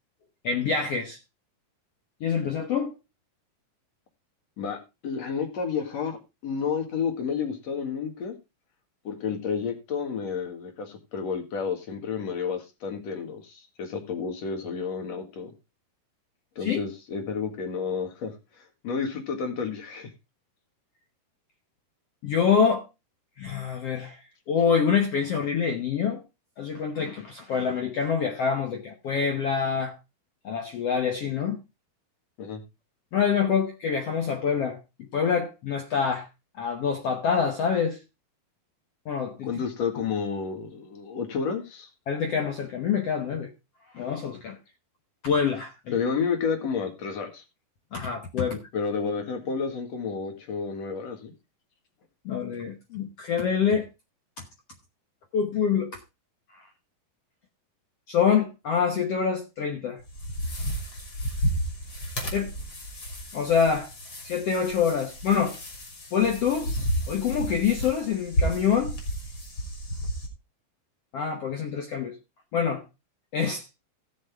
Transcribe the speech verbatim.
En viajes. ¿Quieres empezar tú? Va, la neta, viajar no es algo que me haya gustado nunca, porque el trayecto me deja súper golpeado. Siempre me mareo bastante en los, ya sea autobuses, avión, auto. ¿Sí? Entonces es algo que no, no disfruto tanto el viaje. Yo, a ver, uy, una experiencia horrible de niño. Haz de cuenta de que pues, por el americano viajábamos de que a Puebla, a la ciudad y así, ¿no? Ajá. Una vez me acuerdo que, que viajamos a Puebla y Puebla no está a dos patadas, ¿sabes? Bueno, ¿Cuánto está? ¿Como ocho horas? a ti te queda más cerca, a mí me quedan nueve. Me vamos a buscar. Puebla. Pero a mí me queda como a tres horas. Ajá, Puebla. Pero de Guadalajara a Puebla son como ocho o nueve horas, ¿no? No, de G D L o Puebla. Son, ah, siete horas treinta. ¿Sí? O sea, siete, ocho horas. Bueno, ponle tú, hoy como que diez horas en el camión. Ah, porque son tres cambios. Bueno, es